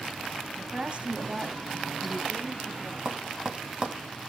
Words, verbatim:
Nebraska, but